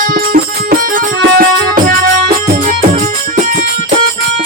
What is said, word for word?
(no speech)